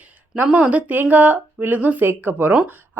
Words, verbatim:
நம்ம வந்து தேங்காய் விழுதும் சேர்க்க போகிறோம்.